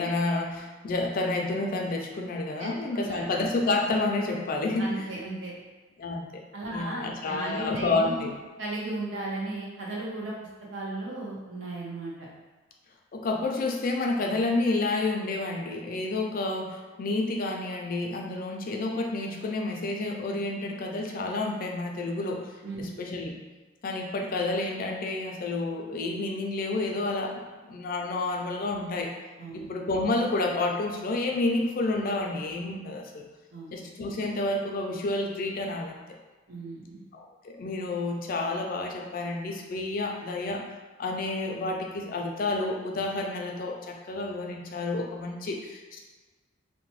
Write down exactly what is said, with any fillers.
తన జ తన ఎత్తుని తను తెచ్చుకున్నాడు గదా! ఇంకా తెచ్చుకున్నాడు. సంపద సుఖార్తం అనే చెప్పాలి. అంతే. అంతే. అంతే. అలా హ్మ్. అది చాలా చాలీలే బావుంది. కలిగి ఉండాలనే కథలు కూడా పుస్తకాలలో ఉన్నాయన్నమాట. ఒకప్పుడు చూస్తే మన కథలన్నీ ఇలాగే ఉండేవండి. ఏదో ఒక నీతి గానియండి, అందులోంచి ఏదో ఒకటి నేర్చుకునే మెసేజ్ ఓరియెంటెడ్ కథలు చాలా ఉంటాయి మన తెలుగులో హ్మ్. ఎస్పెషల్లీ. కానీ ఇప్పటి కథలేంటంటే అసలు ఏం మీనింగ్ లేవు. ఏదో అలా నా నార్మల్‌గా ఉంటాయి. అవును. ఇప్పుడు బొమ్మలు కూడా కార్టూన్స్‌లో ఏం మీనింగ్‌ఫుల్ ఉండవండి. ఏముండదసలు. అవును. జస్ట్ చూసేంత వరకు ఒక విజువల్ ట్రీట్ అనాలంతే. హ్మ్. ఓకే. మీరు చాలా బాగా చెప్పారండి. స్వీయ దయ అనే వాటికి అర్థాలు, ఉదాహరణలతో చక్కగా వివరించారు. ఒక మంచి